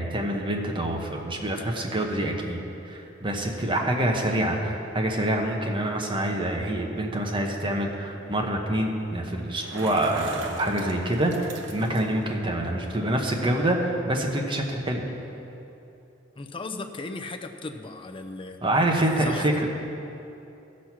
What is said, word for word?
تعمل بنت ضوافر، مش بيبقى في نفس الجودة دي أكيد، بس بتبقى حاجة سريعة. حاجة سريعة ممكن أنا مثلا عايز، هي البنت مثلا عايزة تعمل مرة اتنين في الأسبوع أو حاجة زي كده، المكنة دي ممكن تعملها، مش بتبقى نفس الجودة بس بتدي شكل حلو. انت قصدك كأني حاجة بتطبع على ال عارف انت صح؟ الفكرة